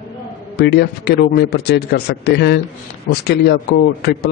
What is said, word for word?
PDF के रूप में परचेज कर सकते हैं। उसके लिए आपको ट्रिपल